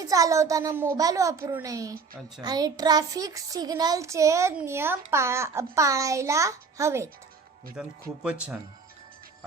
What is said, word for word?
चालवताना मोबाईल वापरू नये आणि ट्रॅफिक सिग्नलचे नियम पाळायला हवेत. खूपच छान.